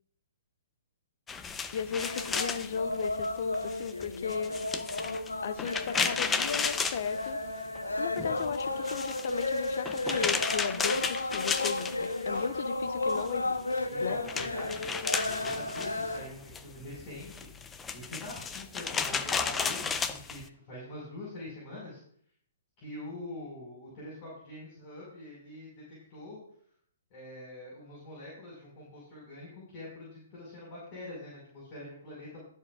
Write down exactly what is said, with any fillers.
E às vezes eu fico viajando nesses pontos, assim, porque a gente tá cada dia mais perto. Na verdade, eu acho que cientificamente a gente já concluiu que é bem difícil que exista. É muito difícil que não exista, né? Faz umas duas, três semanas que o, o telescópio James Webb ele detectou é, umas moléculas de um composto orgânico que é produzido pelas cianobactérias, né, na atmosfera de um planeta